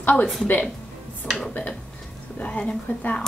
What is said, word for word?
Oh, it's the bib. It's a little bib. So go ahead and put that